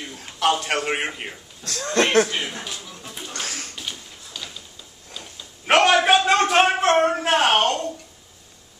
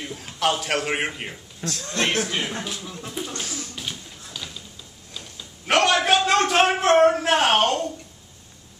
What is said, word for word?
I'll tell her you're here. Please do. No, I've got no time for her now.